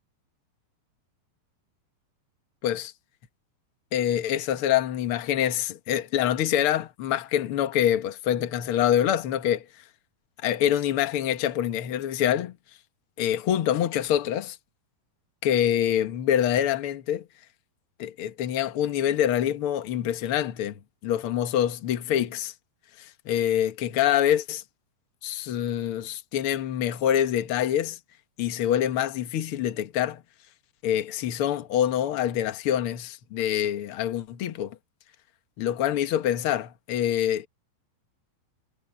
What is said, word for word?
Pues eh, esas eran imágenes, eh, la noticia era más que no que pues fue cancelado de verdad, sino que eh, era una imagen hecha por inteligencia artificial eh, junto a muchas otras que verdaderamente te- eh, tenían un nivel de realismo impresionante, los famosos deepfakes, eh, que cada vez s- tienen mejores detalles y se vuelve más difícil detectar eh, si son o no alteraciones de algún tipo, lo cual me hizo pensar, eh,